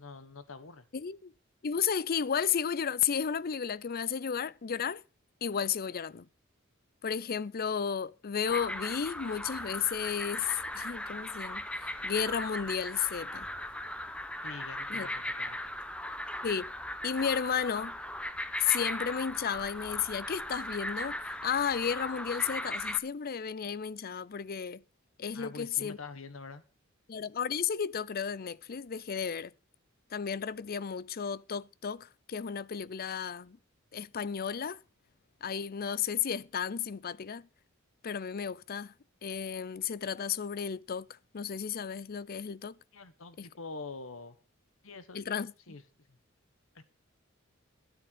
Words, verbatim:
No, no te aburre. Sí. Y vos sabés que igual sigo llorando. Si es una película que me hace llorar, llorar, igual sigo llorando. Por ejemplo, veo, vi muchas veces, ay, ¿cómo se llama? Guerra Mundial Z. Sí, Guerra Mundial Z también. Sí, y mi hermano siempre me hinchaba y me decía, ¿qué estás viendo? Ah, Guerra Mundial Z. O sea, siempre venía y me hinchaba porque es Ah, lo que pues sí me siempre... estabas viendo, ¿verdad? Claro, ahora ya se quitó, creo, de Netflix, dejé de ver. También repetía mucho Tok Tok, que es una película española. Ahí no sé si es tan simpática, pero a mí me gusta. Em, se trata sobre el T O C. No sé si sabes lo que es el T O C. Sí, el top Es tipo... Sí, eso, el trans... sí, sí, sí.